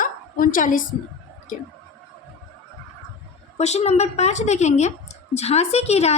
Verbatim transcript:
उनचालीस के। Question number पाँच देखेंगे, झांसी की रानी